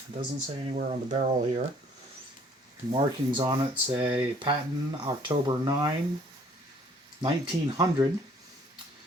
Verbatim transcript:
It doesn't say anywhere on the barrel here. The markings on it say patent October ninth, nineteen hundred.